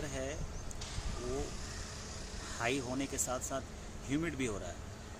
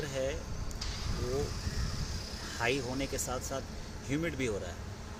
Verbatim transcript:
है वो हाई होने के साथ साथ ह्यूमिड भी हो रहा है।